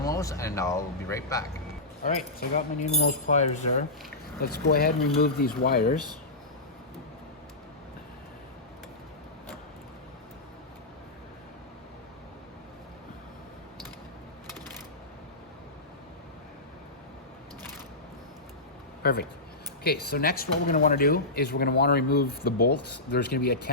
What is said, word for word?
And I'll be right back. All right, so I got my Ninamos pliers there. Let's go ahead and remove these wires. Perfect. Okay, so next what we're going to want to do is we're going to want to remove the bolts. There's going to be a